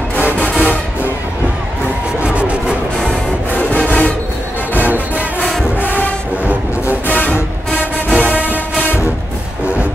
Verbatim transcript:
(no speech)